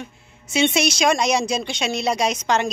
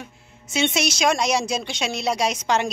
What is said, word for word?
sensation. Ayan, dyan ko siya nila guys. Parang